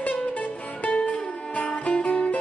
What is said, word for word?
(no speech)